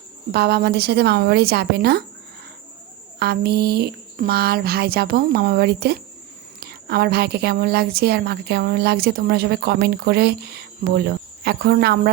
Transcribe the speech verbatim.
বাবা আমাদের সাথে মামা বাড়ি যাবে না, আমি মা আর ভাই যাব মামা বাড়িতে। আমার ভাইকে কেমন লাগছে আর মাকে কেমন লাগছে তোমরা সবাই কমেন্ট করে বলো। এখন আমরা